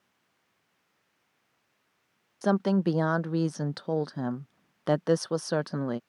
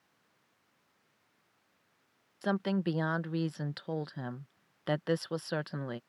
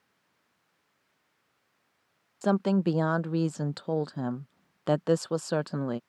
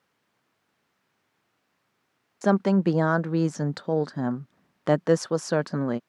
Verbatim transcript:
Something beyond reason told him that this was certainly